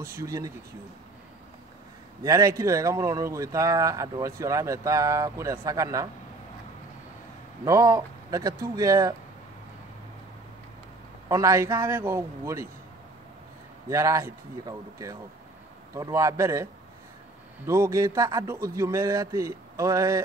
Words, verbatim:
uciurie niki kiuru ni arekire wega muno no gwita andu acio rameta kuria Sagana no reke tuge ona iga wega uguo ri ni arahitirie kaundu keho tondu wa mbere ndugita andu uthiumere ati